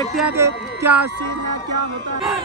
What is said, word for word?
देखते हैं कि क्या सीन है, क्या होता है।